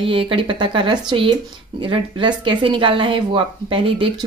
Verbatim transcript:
ये कड़ी पत्ता का रस चाहिए। रस कैसे निकालना है वो आप पहले ही देख चुके